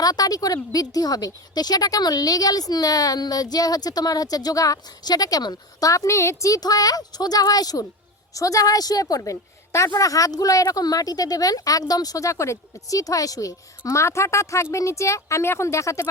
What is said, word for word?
তাড়াতাড়ি করে বৃদ্ধি হবে। তো সেটা কেমন লিগ্যাল যে হচ্ছে তোমার হচ্ছে যোগা সেটা কেমন? তো আপনি চিত হয়ে সোজা হয়ে শুন, সোজা হয়ে শুয়ে পড়বেন। তারপরে হাতগুলো এরকম মাটিতে দেবেন, একদম সোজা করে চিত হয়ে শুয়ে, মাথাটা থাকবে নিচে। আমি এখন দেখাতে